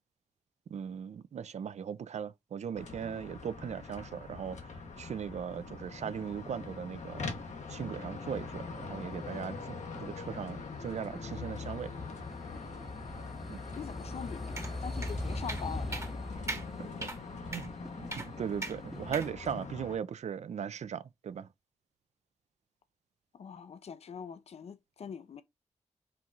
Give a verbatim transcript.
嗯，那行吧，以后不开了，我就每天也多喷点香水儿，然后去那个就是沙丁鱼罐头的那个轻轨上坐一坐，然后也给大家这个车上增加点清新的香味。不怎么说旅游，但是就别上班了。对对对，我还是得上啊，毕竟我也不是男市长，对吧？哇，我简直，我简直在你没